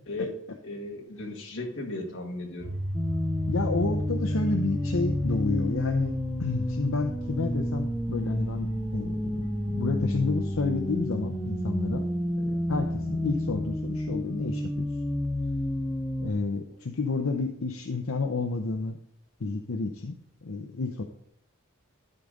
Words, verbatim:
Ve e, dönüşecektir diye tahmin ediyorum. Ya orada da şöyle bir şey doğuyor. Yani şimdi ben kime desem böyle hani ben e, buraya taşındığımızı söylediğim zaman insanlara e, herkesin ilk sorduğu soru şu oluyor: ne iş yapıyorsun? E, çünkü burada bir iş imkanı olmadığını bildikleri için e, ilk soru